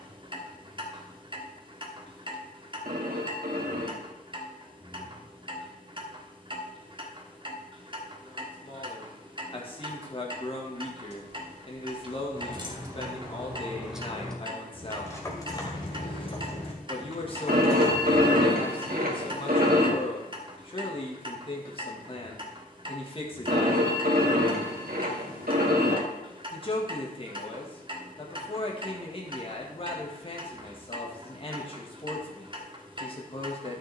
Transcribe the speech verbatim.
I seem to have grown weaker, and it is lonely spending all day and night by oneself. But you are so good, and have seen so much of the world. Surely you can think of some plan. And he fixed his eyes. The joke of the thing was that before I came to India, I'd rather fancied myself as an amateur sportsman. He supposed that